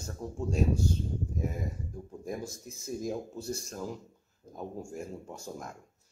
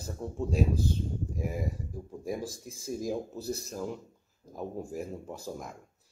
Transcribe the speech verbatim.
com o Podemos, é, do Podemos, que seria a oposição ao governo Bolsonaro.